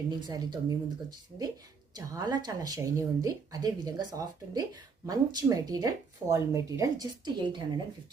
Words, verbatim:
Trending శారీతో మీ ముందుకు వచ్చేసింది. చాలా చాలా షైనీ ఉంది, అదే విధంగా సాఫ్ట్ ఉంది, మంచి material, fall material. Just eight hundred and fifty